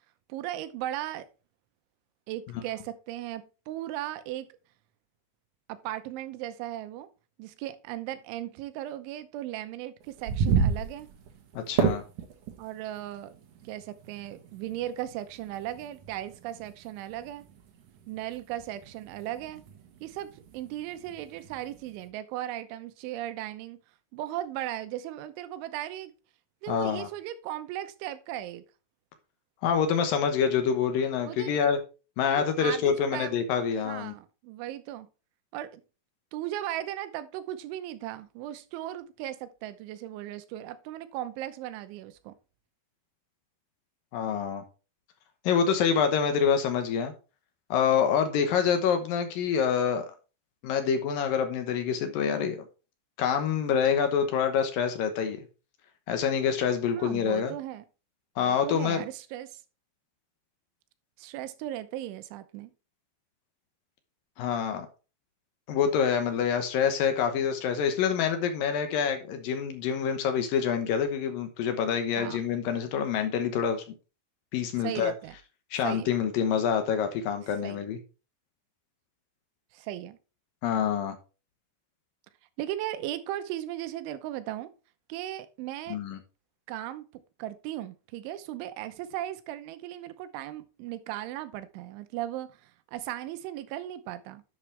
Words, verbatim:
पूरा एक बड़ा एक कह हाँ। सकते हैं पूरा एक अपार्टमेंट जैसा है वो, जिसके अंदर एंट्री करोगे तो लैमिनेट की सेक्शन अलग है अच्छा। और अ, कह सकते हैं विनियर का सेक्शन अलग है, टाइल्स का सेक्शन अलग है, नल का सेक्शन अलग है। ये सब इंटीरियर से रिलेटेड सारी चीज़ें, डेकोर आइटम्स, चेयर, डाइनिंग, बहुत बड़ा है। जैसे मैं तेरे को बता रही हूँ, देखो ये हाँ सोचिए कॉम्प्लेक्स टाइप का है एक। हाँ, वो तो मैं समझ गया जो तू बोल रही है ना, क्योंकि मुझे यार मैं आया था तेरे आधे स्टोर पे, से मैंने ज्यादा, देखा भी। हाँ। हाँ वही तो। और तू जब आए थे ना तब तो कुछ भी नहीं था, वो स्टोर कह सकता है तू, जैसे बोल रहा है स्टोर, अब तो मैंने कॉम्प्लेक्स बना दिया उसको। हाँ नहीं, वो तो सही बात है, मैं तेरी बात समझ गया। अ, और देखा जाए तो अपना कि अ, मैं देखूँ ना अगर अपने तरीके से, तो यार ये काम रहेगा तो थोड़ा सा स्ट्रेस रहता ही है। ऐसा नहीं कि स्ट्रेस बिल्कुल हाँ नहीं वो रहेगा। तो है, वो हाँ तो तो है मैं यार, स्ट्रेस, स्ट्रेस तो रहता ही है साथ में। हाँ वो तो है, मतलब यार स्ट्रेस है, काफी ज्यादा स्ट्रेस है, इसलिए तो मैंने देख मैंने क्या है, जिम जिम विम सब इसलिए ज्वाइन किया था, क्योंकि तुझे पता है कि यार जिम हाँ विम करने से थोड़ा मेंटली थोड़ा पीस सही मिलता है, रहता है। सही शांति है। मिलती है, मजा आता है काफी काम करने में सही। भी। सही है। हाँ। लेकिन यार एक और चीज़ मैं जैसे तेरे को बताऊं कि मैं हम्म। काम प- करती हूँ, ठीक है, सुबह एक्सरसाइज करने के लिए मेरे को टाइम निकालना पड़ता है, मतलब आसानी से निकल नहीं पाता।